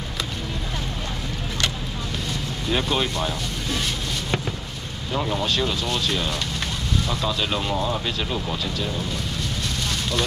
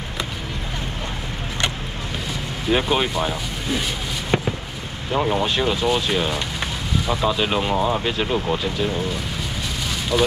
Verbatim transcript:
直接过一排啊！这种用我烧就做好食啦，啊加一卵哦，啊买一卤果煎煎好啊。